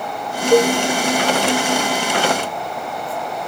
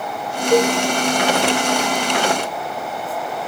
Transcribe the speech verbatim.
(no speech)